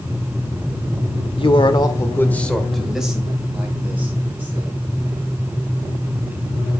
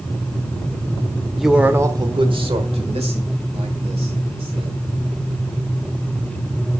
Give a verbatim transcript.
You are an awful good sort to listen like this, he said.